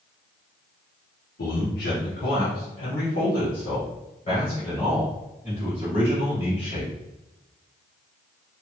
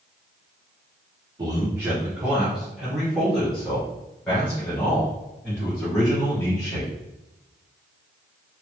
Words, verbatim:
The loom gently collapsed and refolded itself, basket and all, into its original neat shape.